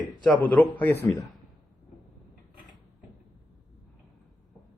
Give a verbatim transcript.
짜보도록 하겠습니다.